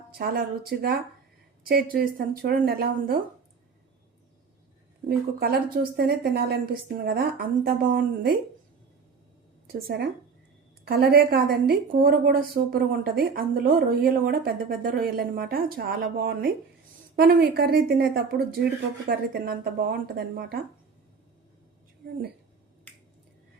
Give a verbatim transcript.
చాలా రుచిగా చేసి చూపిస్తాను. చూడండి ఎలా ఉందో. మీకు కలర్ చూస్తేనే తినాలనిపిస్తుంది కదా, అంత బాగుంది. చూసారా, కలరే కాదండి, కూర కూడా సూపర్గా ఉంటుంది. అందులో రొయ్యలు కూడా పెద్ద పెద్ద రొయ్యలు అనమాట, చాలా బాగున్నాయి. మనం ఈ కర్రీ తినేటప్పుడు జీడిపప్పు కర్రీ తిన్నంత బాగుంటుంది అనమాట. చూడండి,